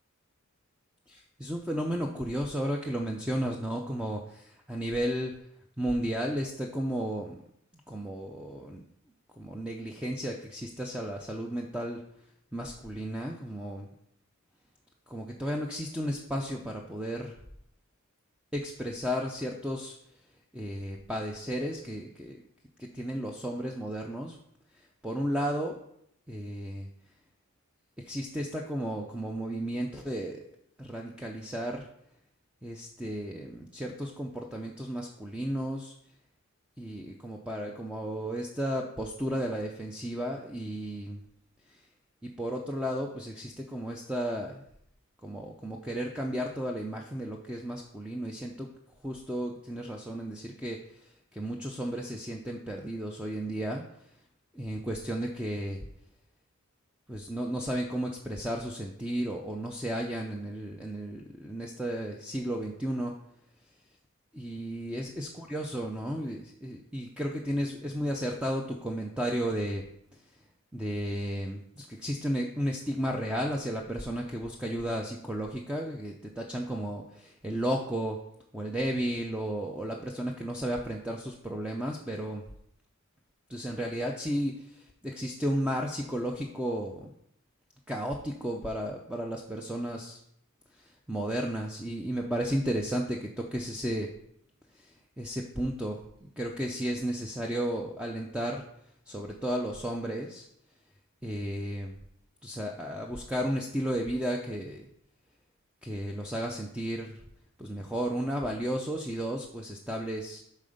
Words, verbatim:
Es un fenómeno curioso ahora que lo mencionas, ¿no? Como a nivel mundial está como, como, como negligencia que existe hacia la salud mental masculina, como, como que todavía no existe un espacio para poder expresar ciertos eh, padeceres que, que, que tienen los hombres modernos. Por un lado, eh, existe esta como, como movimiento de radicalizar este, ciertos comportamientos masculinos y como para como esta postura de la defensiva y, y por otro lado pues existe como esta como, como querer cambiar toda la imagen de lo que es masculino y siento justo tienes razón en decir que, que muchos hombres se sienten perdidos hoy en día en cuestión de que pues no, no saben cómo expresar su sentir o, o no se hallan en, el, en, el, en este siglo veintiuno. Y es, es curioso, ¿no? Y, y creo que tienes, es muy acertado tu comentario de, de pues que existe un, un estigma real hacia la persona que busca ayuda psicológica, que te tachan como el loco o el débil o, o la persona que no sabe enfrentar sus problemas, pero pues en realidad sí existe un mar psicológico caótico para, para las personas modernas y, y me parece interesante que toques ese, ese punto. Creo que sí es necesario alentar sobre todo a los hombres eh, pues a, a buscar un estilo de vida que, que los haga sentir pues mejor, una, valiosos y dos, pues estables